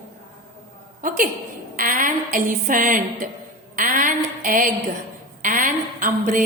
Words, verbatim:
Okay, an elephant, an egg, an umbrella.